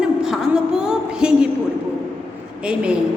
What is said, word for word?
ভাঙবো, ভেঙে পড়বো। আমেন।